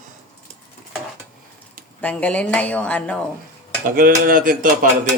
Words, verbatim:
Tanggalin na yung ano. Tanggalin na natin to para din